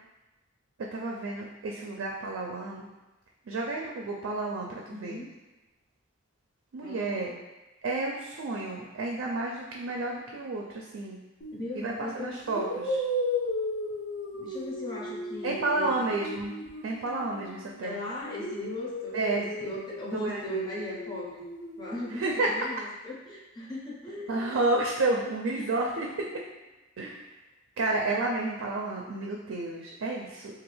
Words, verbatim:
Eu tava vendo esse lugar Palawan. Joga aí no Google Palawan pra tu ver. Mulher, é um sonho. É ainda mais do que melhor do que o outro, assim. Meu e vai passando as fotos. Deixa eu ver se eu acho que... É em Palawan mesmo. É em Palawan mesmo essa terra. É lá? Esse rosto? É. Esse rosto, Maria, pobre. Hostel, resort. Cara, é lá mesmo em Palawan. Meu Deus, é isso.